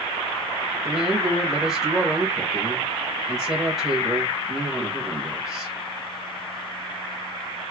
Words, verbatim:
Very good. Let us do our own cooking and set our table near one of the windows.